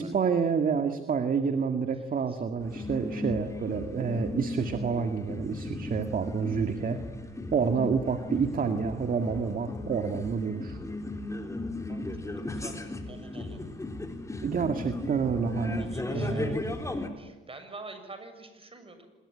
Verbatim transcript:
İspanya'ya veya İspanya'ya girmem, direkt Fransa'dan işte şeye böyle e, İsveç'e falan giderim. İsviçre'ye, pardon, Zürih'e. Orada ufak bir İtalya, Roma, Roma, oradan da dönüş. Gerçekten öyle hayır. Ben valla İtalya'yı hiç düşünmüyordum.